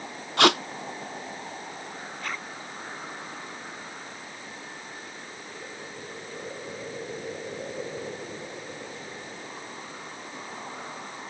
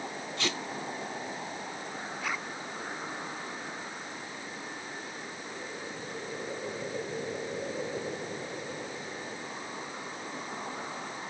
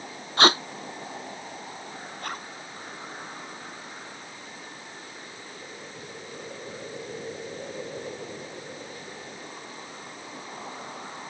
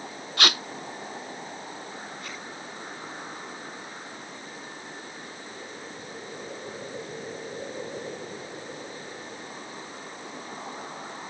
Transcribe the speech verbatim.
(no speech)